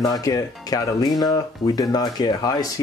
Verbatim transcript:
Not get Catalina. We did not get High C.